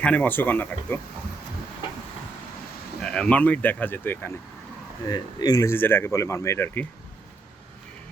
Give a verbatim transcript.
এখানে মৎস্যকন্যা থাকতো, মারমেইড দেখা যেত এখানে, ইংলিশে যেটাকে বলে মারমেইড আর কি।